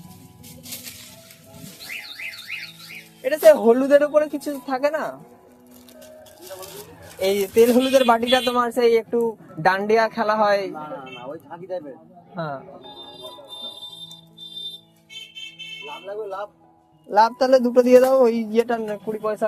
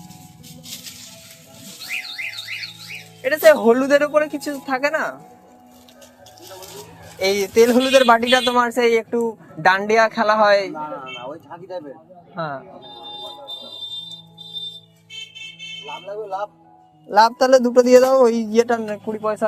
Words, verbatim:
এটাতে হলুদের উপরে কিছু থাকে না? এই তেল হলুদের বাটিটা তোমার সেই একটু ডান্ডিয়া খেলা হয়। হ্যাঁ, লাভ তাহলে দুটো দিয়ে দাও, ওই ইয়েটা কুড়ি পয়সা